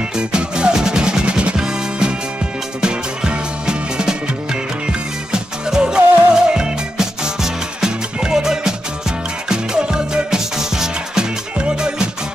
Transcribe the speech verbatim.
(no speech)